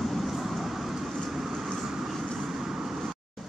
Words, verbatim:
(no speech)